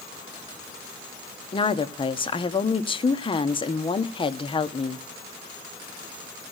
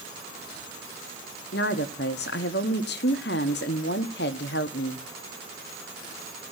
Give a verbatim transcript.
In either place, I have only two hands and one head to help me.